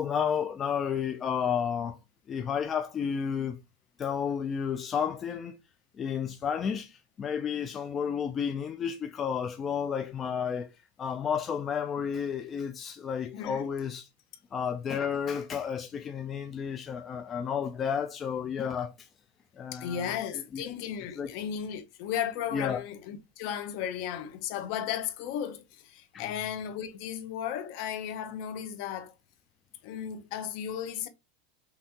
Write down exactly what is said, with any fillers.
now now uh, if I have to tell you something in Spanish, maybe some word will be in English because well, like my uh, muscle memory, it's like always uh, there uh, speaking in English and, and all that. So yeah, uh, Yes, thinking it's like in English. We are yeah, programmed to answer, yeah. So, but that's good. And with this work, I have noticed that um, as you listen